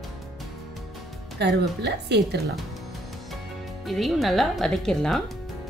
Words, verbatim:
கருவேப்பிலை சேர்த்துடலாம். இதையும் நல்லா வதக்கிடலாம்.